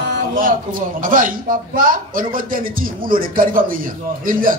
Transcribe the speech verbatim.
àbáyé ọ̀nà kan jẹ́ ni tí ìwúlò rẹ̀ kárí fáwọn èèyàn nílé